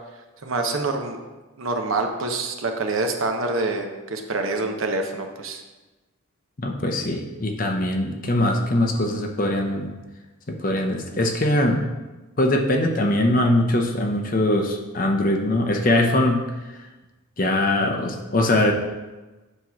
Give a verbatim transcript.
Se me hace norm- normal, pues, la calidad estándar de que esperarías de un teléfono, pues. No, pues sí. Y también, ¿qué más? ¿Qué más cosas se podrían, se podrían decir? Es que, pues depende también, ¿no? Hay muchos, hay muchos Android, ¿no? Es que iPhone ya, o, o sea,